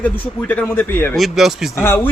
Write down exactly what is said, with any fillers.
দুশো কুড়ি টাকার মধ্যে পেয়ে যাবেন উইথ ব্লাউজ পিস দিয়ে। হ্যাঁ